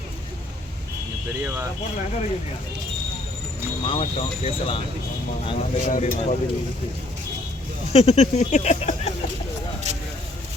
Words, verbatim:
பெரியவா மாவட்டம் பேசலாம்.